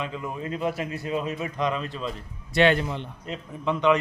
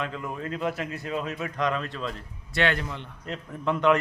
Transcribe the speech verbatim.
kilo ਇਹ ਨਹੀਂ ਪਤਾ ਚੰਗੀ ਸੇਵਾ ਹੋਈ ਬਈ ਅਠਾਰਾਂ ਵਿੱਚ ਵਾਜੇ ਜੈ ਜਮਾਲਾ ਇਹ ਪੰਤਾਲੀ